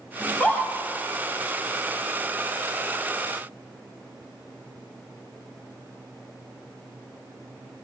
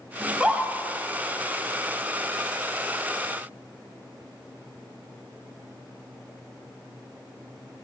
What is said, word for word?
(no speech)